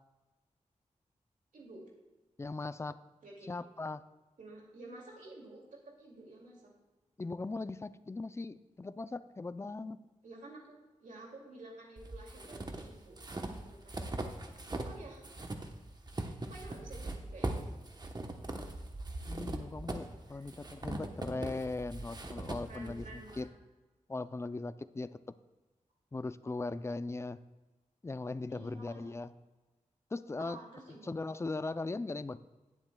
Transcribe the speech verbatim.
Ibu. Yang masak Ya, siapa? ya masak ibu, tetap ibu yang masak. Ibu kamu lagi sakit itu masih tetap masak, hebat banget. Ya kan aku, ya aku bilang kan itu lahir dari ibu. Oh ya, kayak bisa jadi kayak ibu kamu kalau bisa hebat, keren. Walaupun, walaupun lagi sakit, walaupun lagi sakit dia tetap ngurus keluarganya, yang lain tidak berdaya. Terus uh, saudara-saudara kalian gak ada yang bantu?